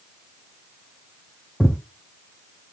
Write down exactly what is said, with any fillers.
(no speech)